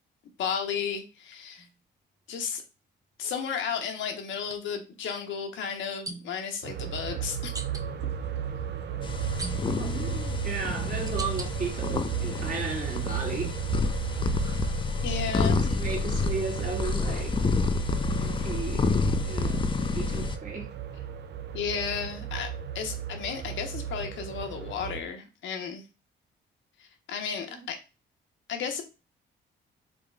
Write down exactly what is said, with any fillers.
Bali, just somewhere out in like the middle of the jungle, kind of, minus like the bugs. Yeah, there's a lot of people in Thailand and Bali. Yeah. Maybe see yourself like beetle free. Yeah, I, it's. I mean, I guess it's probably because of all the water, and I mean, I, I guess